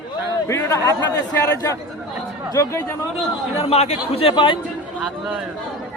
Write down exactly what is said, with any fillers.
ভিডিওটা আপনাদের শেয়ারের যোগ্যই যেন এনার মাকে খুঁজে পাই।